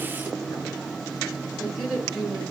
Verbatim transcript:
I did it do